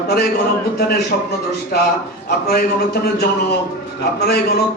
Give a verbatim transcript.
আপনারা এই গণঅভ্যুত্থানের স্বপ্নদ্রষ্টা, আপনারা এই গণঅভ্যুত্থানের জনক, আপনারা এই গণ